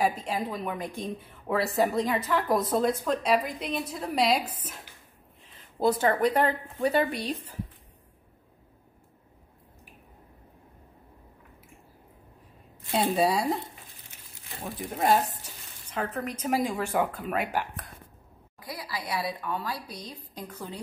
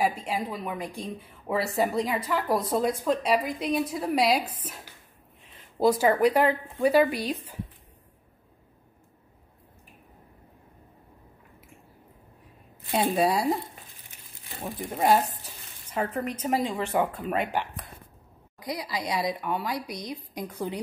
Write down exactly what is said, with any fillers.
at the end when we're making or assembling our tacos. So let's put everything into the mix. We'll start with our with our beef. And then we'll do the rest. It's hard for me to maneuver, so I'll come right back. Okay, I added all my beef, including